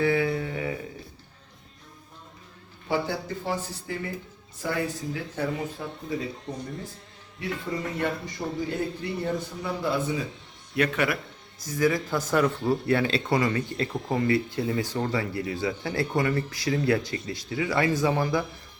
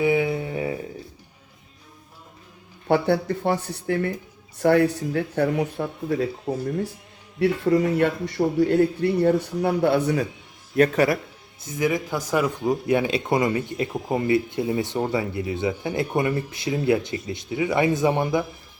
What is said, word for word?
Ee, patentli fan sistemi sayesinde termostatlı direkt kombimiz bir fırının yakmış olduğu elektriğin yarısından da azını yakarak sizlere tasarruflu, yani ekonomik, ekokombi kelimesi oradan geliyor zaten, ekonomik pişirim gerçekleştirir. Aynı zamanda